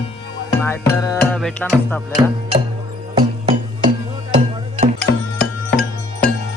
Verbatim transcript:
नाहीतर भेटला नसता आपल्याला.